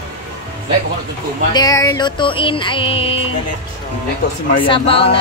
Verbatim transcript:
They're lutuin ay luto si Mariana. Sabaw na